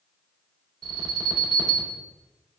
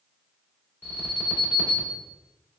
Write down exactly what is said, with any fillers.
(no speech)